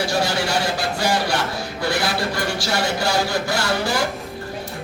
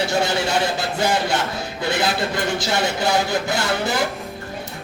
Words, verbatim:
Regionale Ilaria Bazzarla, delegato provinciale Claudio Brando.